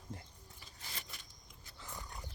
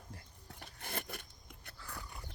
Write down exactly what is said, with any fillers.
네.